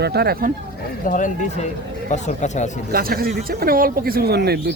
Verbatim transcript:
ওটার এখন ধরেন দিছে পাঁচশোর কাছাকাছি কাছাকাছি দিচ্ছে, মানে অল্প কিছুর জন্য